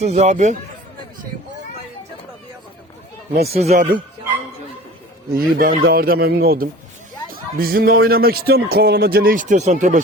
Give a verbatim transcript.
Nasılsınız abi? Nasılsınız abi? İyi, ben de orada memnun oldum. Bizimle oynamak istiyor mu? Kovalamaca ne istiyorsan tabii.